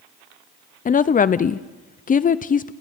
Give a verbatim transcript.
Another remedy: give a teaspoon